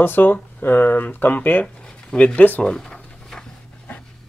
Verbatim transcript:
Also um, compare with this one.